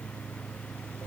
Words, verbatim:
(no speech)